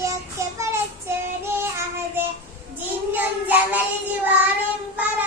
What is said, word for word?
പടച്ചോനെ അഹദ് ജിന്നും ജമൽ ജിവാറും